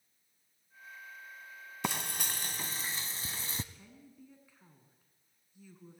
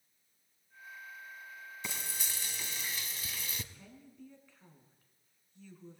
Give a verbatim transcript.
Can you be a coward, you who have